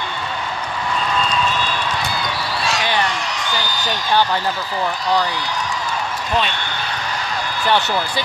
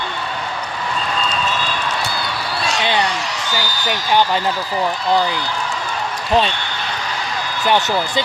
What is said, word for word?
And sent out by number four, Ari. Point. South Shore.